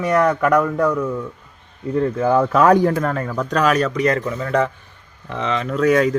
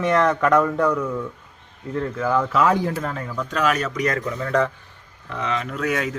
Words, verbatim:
கடவுள்ன்ற ஒரு இது இருக்குது. அதாவது காளி என்று நான் நினைக்கிறேன், பத்திரகாளி அப்படியா இருக்கணும். என்னடா நிறைய இது